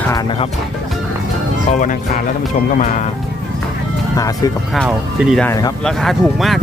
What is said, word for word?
อังคารนะครับพอวันอังคารแล้วท่านผู้ชมก็มาหาซื้อกับข้าวที่นี่ได้นะครับราคาถูกมาก